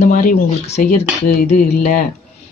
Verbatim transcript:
இந்த மாதிரி உங்களுக்கு செய்யறதுக்கு இது இல்லை,